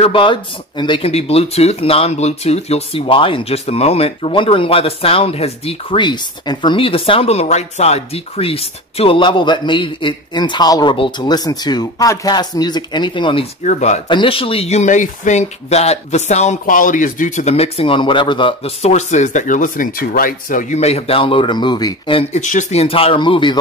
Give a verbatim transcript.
earbuds, and they can be Bluetooth, non-Bluetooth. You'll see why in just a moment. You're wondering why the sound has decreased. And for me, the sound on the right side decreased to a level that made it intolerable to listen to podcasts, music, anything on these earbuds. Initially, you may think that the sound quality is due to the mixing on whatever the, the source is that you're listening to, right? So you may have downloaded a movie, and it's just the entire movie.